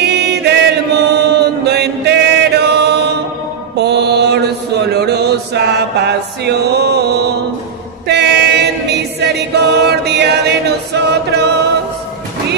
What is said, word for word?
y del mundo entero, por su olorosa pasión, ten misericordia de nosotros